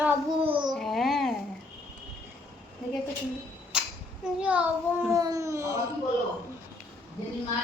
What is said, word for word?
যাবো। হ্যাঁ দেখি একটা যাবো।